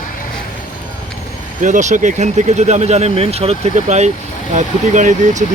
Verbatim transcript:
প্রিয় দর্শক, এখান থেকে যদি আমি জানি মেন সড়ক থেকে প্রায় খুঁটি গাড়ি দিয়েছে